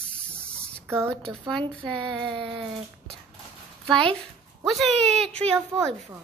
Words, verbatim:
Let's go to fun fact. Five? Was it three or four before?